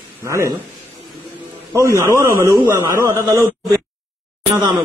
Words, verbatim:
Nale no. Oh, you are one of the who are not the low.